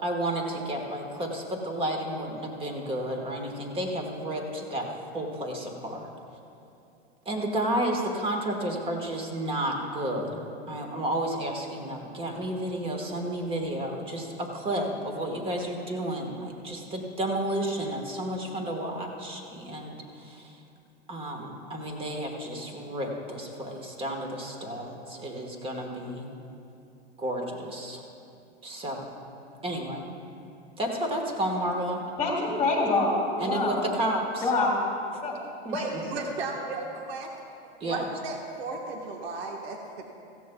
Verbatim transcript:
I wanted to get my clips, but the lighting wouldn't have been good or anything. They have ripped that whole place apart. And the guys, the contractors, are just not good. I'm always asking them, get me video, send me video, just a clip of what you guys are doing, like just the demolition. It's so much fun to watch. And, um, I mean, they have just ripped this place down to the studs. It is gonna be gorgeous. So, anyway, that's how that's going, Marlo. Thank you, Rainbow. And then with the cops. Wow. Wait, what's up real quick? Yeah. What's that fourth of July? That's the